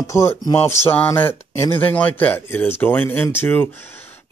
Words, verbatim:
put muffs on it, anything like that. It is going into